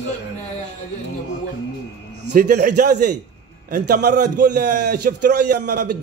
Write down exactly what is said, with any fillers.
سيد الحجازي، انت مره تقول شفت رؤيه ما